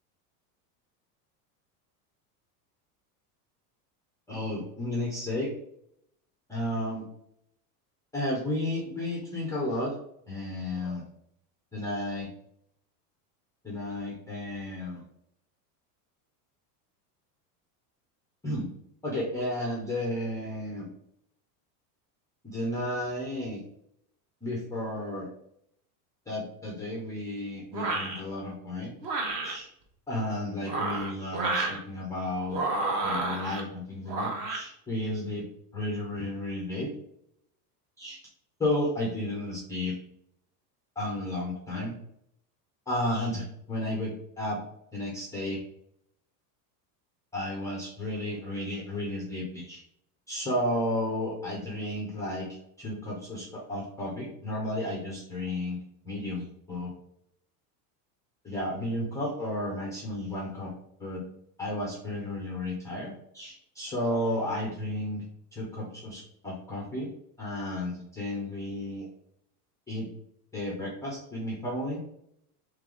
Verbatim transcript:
Oh, in the next day, um, uh, we we drink a lot, and then I then I um okay, and then the night before that that day we we drink a lot of wine, and like we was talking about uh, life and things like that. We sleep really really really late, so I didn't sleep a long time. And when I wake up the next day, I was really really really sleepy. So I drink like two cups of, sco- of coffee. Normally I just drink medium. So yeah, medium cup or maximum one cup. But I was really really really tired. So I drink two cups of, of coffee, and then we eat the breakfast with my family.